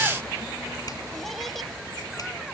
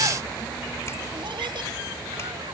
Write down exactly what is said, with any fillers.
(no speech)